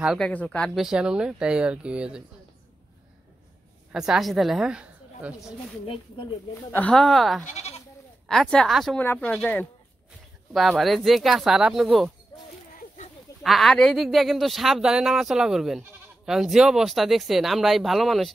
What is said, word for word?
হালকা কিছু কাঠ বেশি আনুম না তাই আর কি হয়ে যায়। আচ্ছা আসি তাহলে। হ্যাঁ হ্যাঁ আচ্ছা আসুন মানে আপনারা যান। বাবা রে যে কাজ আর আপনি গো। আর এই দিক দিয়ে কিন্তু সাবধানে নামা চলা করবেন, কারণ যে অবস্থা দেখছেন আমরা এই ভালো মানুষ